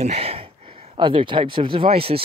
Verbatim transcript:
and other types of devices.